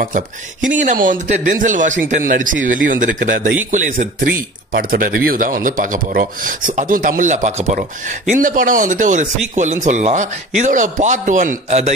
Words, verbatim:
பார்க்கலாம். இன்னைக்கு நம்ம வந்துட்டு டென்சல் வாஷிங்டன் நடிச்சு வெளியே வந்திருக்கிற த ஈக்குவலைசர் த்ரீ படத்தோட ரிவ்யூ தான் வந்து பார்க்க போறோம். அதுவும் தமிழ்ல பார்க்க போறோம். இந்த படம் வந்துட்டு ஒரு சீக்வல்னு சொல்லலாம். இதோட பார்ட் ஒன் த